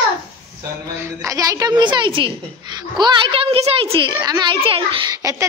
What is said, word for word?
आज आइटम किस आई को आइटम किस आई आम आई एत